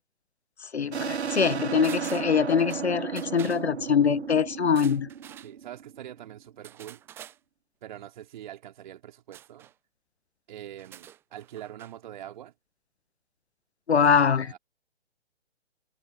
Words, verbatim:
Sí, pues, sí, es que tiene que ser, ella tiene que ser el centro de atracción de, de ese momento. Sí, ¿sabes que estaría también súper cool? Pero no sé si alcanzaría el presupuesto. Em, alquilar una moto de agua y Wow.